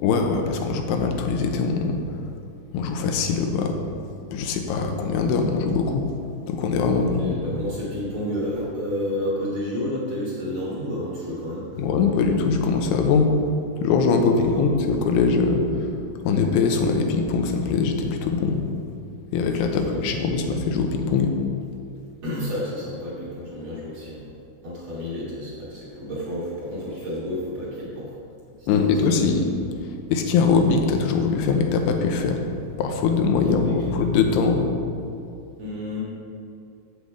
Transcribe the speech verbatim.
Ouais, ouais, parce qu'on joue pas mal tous les étés, on, on joue facile, bah, je sais pas combien d'heures, mais on joue beaucoup. Donc on est vraiment On cool. n'a pas commencé le ping-pong euh, euh, à cause des J O, là, que t'as vu que ça donnait envie ou avant tu jouais quand même? Ouais, non, pas du tout, j'ai commencé avant. Toujours joué un peu au ping-pong, tu sais, au collège, euh, en E P S, on avait ping-pong, ça me plaisait, j'étais plutôt bon. Et avec la table, je sais pas, ça m'a fait jouer au ping-pong. Ça, c'est sympa le ping-pong, j'aime bien jouer aussi. Entre amis l'été, c'est vrai que c'est cool. Bah, faut, faut, par contre, faut qu'il fasse beau, faut pas qu'il y ait le vent. Hum, Et toi aussi, est-ce qu'il y a un hobby que t'as toujours voulu faire mais que t'as pas pu faire? Par faute de moyens, faute de temps?